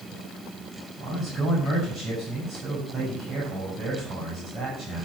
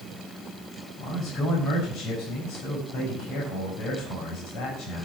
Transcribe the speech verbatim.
As long as going merchant ships, you need to still play careful with their scores. It's that challenge.